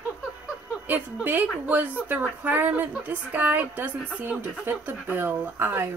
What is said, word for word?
If big was the requirement, this guy doesn't seem to fit the bill. I